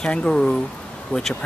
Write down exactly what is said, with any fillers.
kangaroo, which apparently